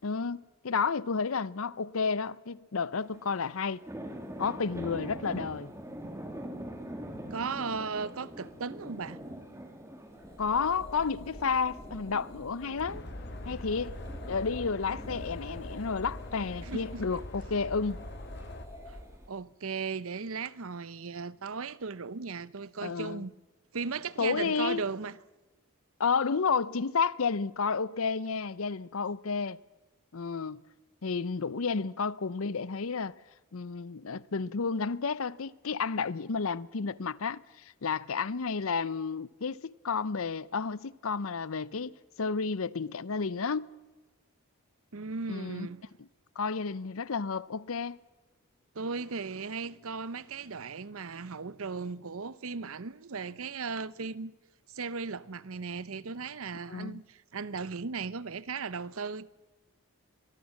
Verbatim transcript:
Ừ, cái đó thì tôi thấy là nó ok đó, cái đợt đó tôi coi là hay, có tình người rất là đời. Có ờ, có kịch tính không bà? có có những cái pha hành động nữa hay lắm, hay thiệt. Ờ, đi rồi lái xe ẻn ẻn ẻn rồi lắc này, này kia được, ok ưng. Ok, để lát hồi ờ, tối tôi rủ nhà tôi coi Ờ, chung. Phim mới chắc gia tối đình coi đi. được mà. Ờ đúng rồi, chính xác, gia đình coi ok nha, gia đình coi ok. Ừ. Thì rủ gia đình coi cùng đi để thấy là ừm, ờ, tình thương gắn kết á. cái cái anh đạo diễn mà làm phim Lật Mặt á, là cái anh hay làm cái sitcom về ờ không phải sitcom mà là về cái series về tình cảm gia đình á. Ừm, Ừm, coi gia đình thì rất là hợp, ok. tôi thì hay coi mấy cái đoạn mà hậu trường của phim ảnh về cái ờ, phim series Lật Mặt này nè, thì tôi thấy là Ừ. anh anh đạo diễn này có vẻ khá là đầu tư.